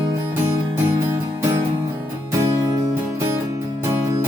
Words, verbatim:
(no speech)